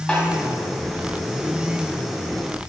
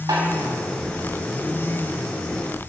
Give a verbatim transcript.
(no speech)